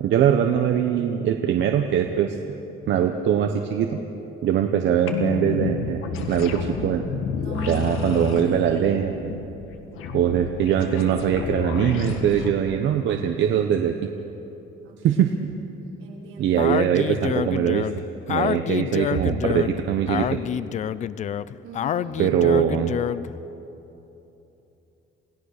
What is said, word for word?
Yo la verdad no me vi el primero, que es pues Naruto así chiquito. Yo me empecé a ver desde Naruto Shippuden, ya cuando vuelve a la aldea. O es que yo antes no sabía que era el anime, entonces yo dije, no, pues empiezo desde aquí. Y a día de hoy Argy pues tampoco me durgy lo he visto. durg. Me he Argy visto ahí como durgy un par de durg. TikTok muy chiquiticos. Argy durgy durg. Argy Pero durgy durg.